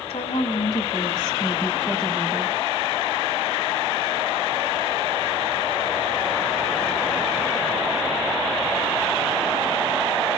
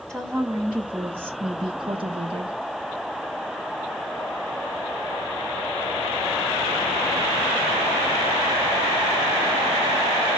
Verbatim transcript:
Someone wonderful's maybe portable.